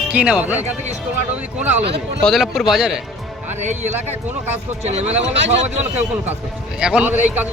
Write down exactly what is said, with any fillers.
কি নাম আপনার? ফজলাপুর বাজারে আর এই এলাকায় কোনো কাজ করছে না, এমএলএ বলো সভাপতি বলো কেউ কোনো কাজ করছে এখন এই কাজ